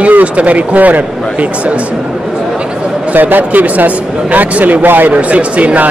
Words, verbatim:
use the very corner right. pixels. So that gives us actually wider sixteen nine.